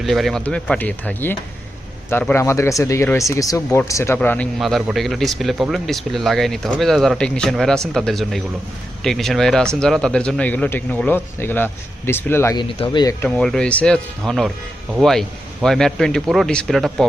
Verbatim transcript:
ডেলিভারির মাধ্যমে পাঠিয়ে থাকি। তারপরে আমাদের কাছে এদিকে রয়েছে কিছু বোর্ড সেটআপ রানিং মাদারবোর্ড, এগুলো ডিসপ্লে প্রবলেম, ডিসপ্লে লাগাই নিতে হবে। যারা টেকনিশিয়ান ভাইরা আছেন তাদের জন্য এগুলো, টেকনিশিয়ান ভাইরা আছেন যারা তাদের জন্য এগুলো টেকনোগুলো এগুলা ডিসপ্লে লাগিয়ে নিতে হবে। একটা মোবাইল রয়েছে Honor why why mat twenty pro, ডিসপ্লেটা